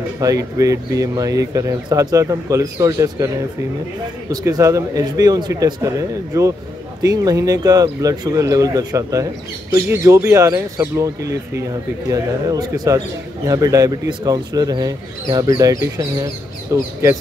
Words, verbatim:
Height, wait, B M आई ये कर रहे हैं, साथ साथ हम कोलेस्ट्रॉल टेस्ट कर रहे हैं फ्री में। उसके साथ हम एच बी ए वन सी टेस्ट कर रहे हैं जो तीन महीने का ब्लड शुगर लेवल दर्शाता है। तो ये जो भी आ रहे हैं सब लोगों के लिए फ्री यहाँ पे किया जा रहा है। उसके साथ यहाँ पे डायबिटीज़ काउंसलर हैं, यहाँ पे डाइटिशियन हैं, तो कैसे